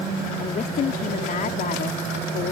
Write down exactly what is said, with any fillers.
and Weston came a mad rabbit.